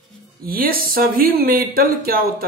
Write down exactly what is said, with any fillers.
ये सभी मेटल क्या होता